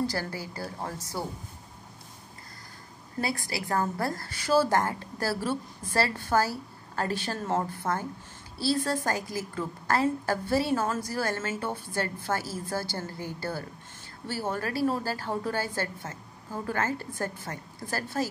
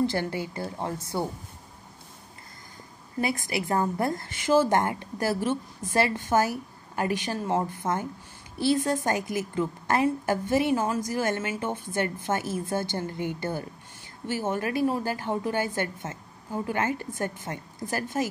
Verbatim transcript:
generator also. Next example, show that the group Z five addition mod five is a cyclic group and every non-zero element of Z five is a generator. We already know that how to write Z five. How to write Z five? Z five